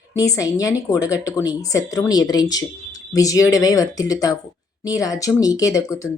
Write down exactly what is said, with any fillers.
నీ సైన్యాన్ని కూడగట్టుకుని శత్రువుని ఎదిరించు. విజయుడివై వర్ధిల్లుతావు. నీ రాజ్యం నీకే దక్కుతుంది.